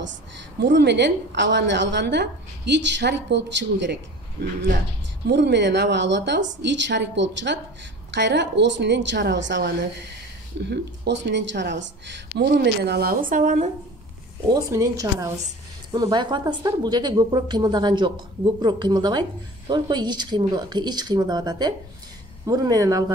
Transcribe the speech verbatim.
Мурун менен абаны алганда ич шарик болуп чыгуу керек. Мына мурун менен аба алып атабыз, ич шарик болуп чыгат. Кайра ооз менен чыгарабыз абаны. Ооз менен чыгарабыз. Мурун менен алабыз абаны, ооз менен чыгарабыз. Муну байкап атасыздар, бул жерде көкүрөк кыймылдаган жок. Көкүрөк кыймылдабайт, только ич кыймылдап ич кыймылдап атат, э. Мурун менен алган